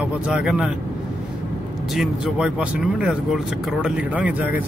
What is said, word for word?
അപ്പോൾ ജാഗന്നെ ജീൻ जो बाईपास गोल चक्कर रोड लिखा जाएगा